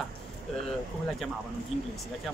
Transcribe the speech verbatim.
Uh, come la chiamavano gli inglesi? La chiamavano